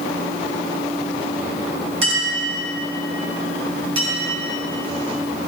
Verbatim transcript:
(no speech)